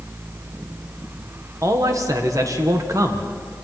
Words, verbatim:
All I've said is that she won't come.